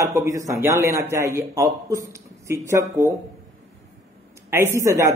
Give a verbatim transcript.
को भी संज्ञान लेना चाहिए और उस शिक्षक को ऐसी सजा